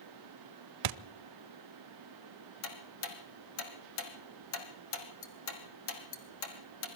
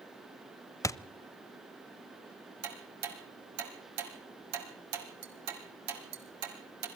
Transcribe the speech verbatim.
(no speech)